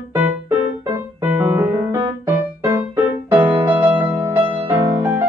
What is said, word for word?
(no speech)